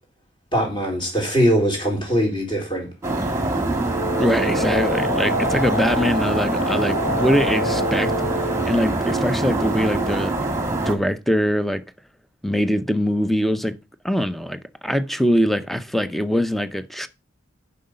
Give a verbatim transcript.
Batman's, the feel was completely different. Right, exactly. Like it's like a Batman I like I like wouldn't expect, and like especially like the way like the director like made it the movie. It was like I don't know. Like I truly like I feel like it wasn't like a tr